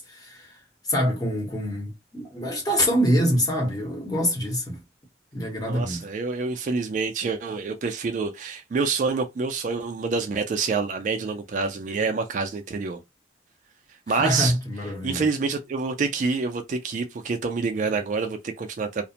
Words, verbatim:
sabe, com, com meditação mesmo, sabe? Eu, eu gosto disso. Me agrada muito. Nossa, eu, eu infelizmente eu, eu prefiro meu sonho, meu, meu sonho, uma das metas assim, a, a médio e longo prazo minha é uma casa no interior. Mas, Que maravilha. infelizmente, eu eu vou ter que ir, eu vou ter que ir, porque estão me ligando agora, eu vou ter que continuar tra-